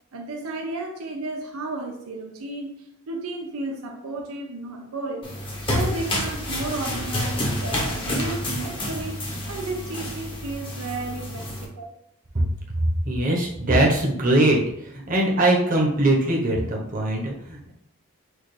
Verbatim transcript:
And this idea changes how I see routine. Routine feels supportive, not boring. Life becomes more organized and uh, reduced naturally, and this thinking feels very practical. Yes, that's great. And I completely get the point.